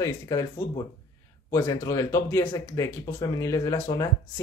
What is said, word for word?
estadística del fútbol. Pues dentro del top diez de equipos femeniles de la zona,